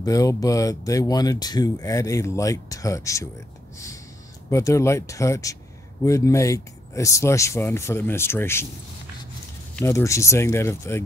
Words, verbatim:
bill, but they wanted to add a light touch to it. But their light touch would make a slush fund for the administration. In other words, she's saying that if a